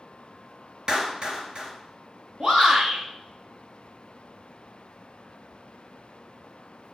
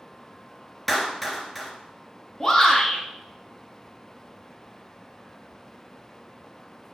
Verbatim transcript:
Why?